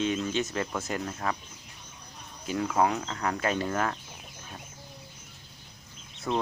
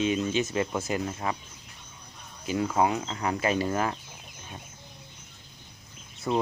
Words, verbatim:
ยีน ยี่สิบเอ็ดเปอร์เซ็นต์ นะครับกลิ่นของอาหารไก่เนื้อ